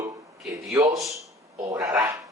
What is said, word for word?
que Dios obrará.